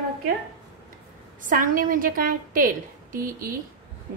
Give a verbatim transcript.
वाक्य सांगणे म्हणजे काय टेल टी ई